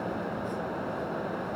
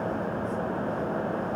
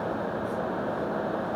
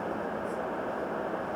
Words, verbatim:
(no speech)